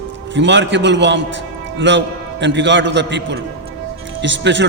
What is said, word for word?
remarkable warmth, love and regard of the people. Special